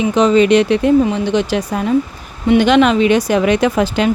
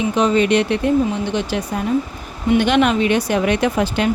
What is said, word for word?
ఇంకో వీడియోతో అయితే మేము ముందుకు వచ్చేసాను. ముందుగా నా వీడియోస్ ఎవరైతే ఫస్ట్ టైం